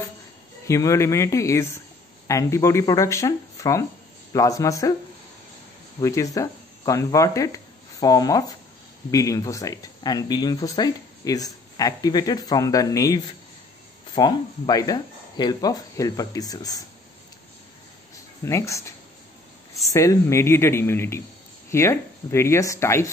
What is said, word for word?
humoral immunity is antibody production from plasma cell, which is the converted form of B lymphocyte, and B lymphocyte is activated from the naive form by the help of helper T cells. Next, cell mediated immunity. Here various types